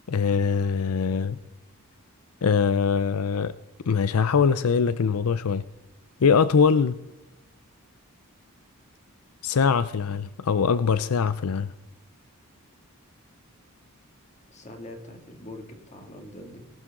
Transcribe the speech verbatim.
آه آه ماشي، هحاول اسهل لك الموضوع شوية. ايه اطول ساعة في العالم، او اكبر ساعة في العالم؟ الساعة اللي هي بتاعت البرج بتاع لندن دي.